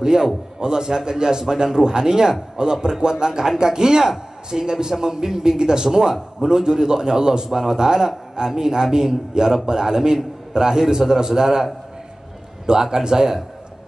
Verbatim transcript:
beliau. Allah sehatkan jasmani dan ruhaninya, Allah perkuat langkahan kakinya sehingga bisa membimbing kita semua menuju ridhonya Allah Subhanahu wa taala. Amin amin ya rabbal alamin. Terakhir saudara-saudara, doakan saya